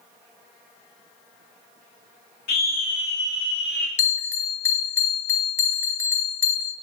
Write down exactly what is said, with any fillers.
(no speech)